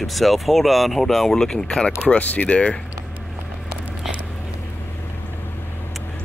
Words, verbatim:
himself. Hold on, hold on. We're looking kind of crusty there.